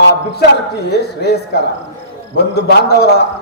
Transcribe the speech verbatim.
ಆ ಭಿಕ್ಷಾಟನೆ ಶ್ರೇಯಸ್ಕರ. ಬಂಧು ಬಾಂಧವರ